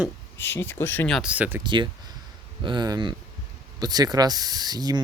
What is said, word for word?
Шість кошенят все-таки. Ем, оце якраз їм